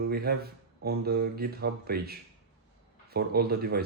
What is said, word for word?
We have on the GitHub page for all the devices.